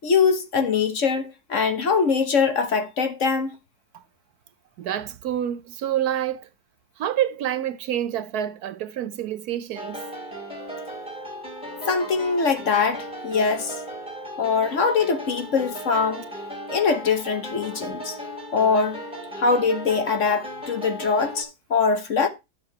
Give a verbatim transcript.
use a nature and how nature affected them. That's cool. So, like, how did climate change affect uh, different civilizations? Something like that, yes. Or how did the people farm in a different regions? Or how did they adapt to the droughts or flood?